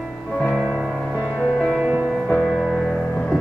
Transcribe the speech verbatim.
(no speech)